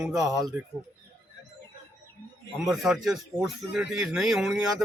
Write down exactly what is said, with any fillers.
ਦਾ ਹਾਲ ਦੇਖੋ, ਅੰਮ੍ਰਿਤਸਰ 'ਚ sports facilities ਨਹੀਂ ਹੋਣਗੀਆਂ।